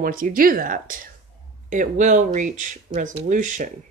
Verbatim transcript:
Once you do that, it will reach resolution.